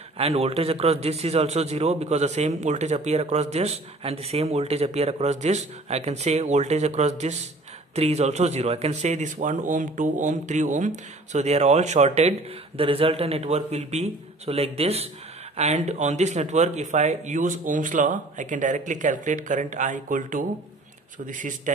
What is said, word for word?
and voltage across this is also zero because the same voltage appear across this and the same voltage appear across this. I can say voltage across this three is also zero. I can say this one ohm, two ohm, three ohm. So they are all shorted. The resultant network will be so like this. And on this network, if I use Ohm's law, I can directly calculate current I equal to, so this is ten